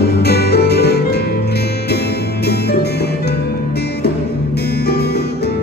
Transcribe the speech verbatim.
(no speech)